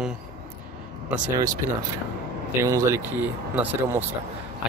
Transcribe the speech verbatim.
nasceram espinafre. Tem uns ali que nasceram mostrar.